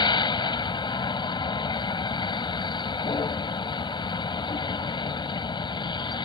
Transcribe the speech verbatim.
(no speech)